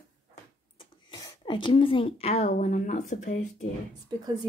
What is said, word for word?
I keep saying ow when I'm not supposed to. It's because you